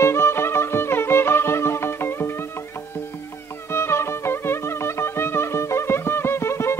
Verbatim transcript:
(no speech)